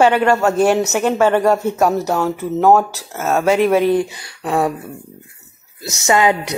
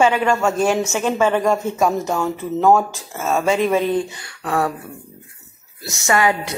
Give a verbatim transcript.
paragraph again, second paragraph, he comes down to not uh, very, very uh, sad